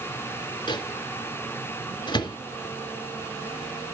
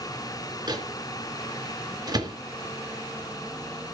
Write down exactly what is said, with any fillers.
(no speech)